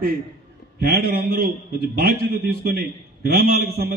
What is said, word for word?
cadre అందరూ కొంచెం బాధ్యత తీసుకొని గ్రామాలకు సంబంధించి